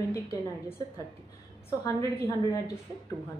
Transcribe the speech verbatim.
Twenty ten add చేస్తే thirty. So హండ్రెడ్కి hundred add చేస్తే టూ హండ్రెడ్.